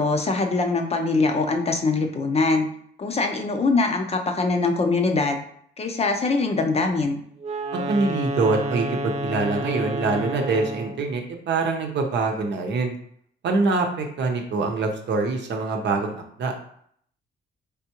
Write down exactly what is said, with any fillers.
o sa hadlang ng pamilya o antas ng lipunan, kung saan inuuna ang kapakanan ng komunidad kaysa sariling damdamin. Ang panlilito at pakikipagkilala ngayon, lalo na dahil sa internet, eh parang nagbabago na rin. Paano naapektuhan nito ang love story sa mga bagong akda?